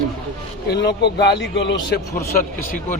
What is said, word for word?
इन लोगों को गाली गलौज से फुर्सत किसी को